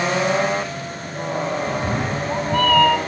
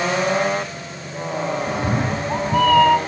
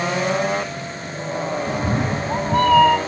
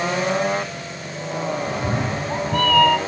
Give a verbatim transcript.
(no speech)